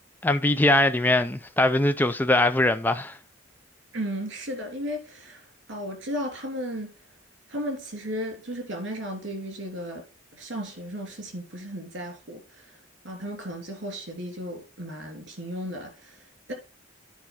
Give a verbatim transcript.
M B T I 里面百分之九十的 F 人吧。嗯，是的，因为啊，我知道他们，他们其实就是表面上对于这个上学这种事情不是很在乎啊，他们可能最后学历就蛮平庸的，